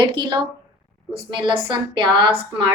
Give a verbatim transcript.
डेढ़ किलो। उसमें लहसुन, प्याज, टमाटर